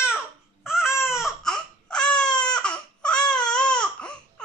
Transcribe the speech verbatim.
(no speech)